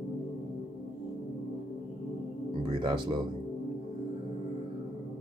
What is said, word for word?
And breathe out slowly.